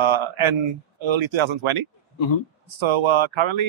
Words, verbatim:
uh, end early twenty twenty. Mm-hmm. So uh, currently